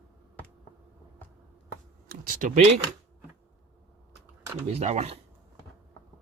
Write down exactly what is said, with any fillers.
It's too big. Maybe it's that one.